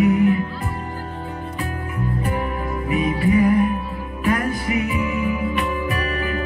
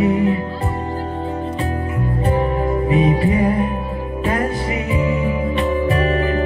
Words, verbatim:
你别担心。